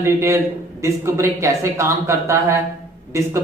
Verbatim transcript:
detail, disc brake कैसे काम करता है, डिस्क